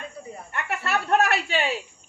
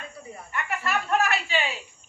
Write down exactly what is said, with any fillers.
একটা সাপ ধরা হয়েছে।